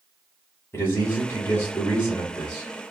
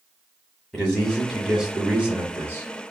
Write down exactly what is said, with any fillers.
It is easy to guess the reason of this.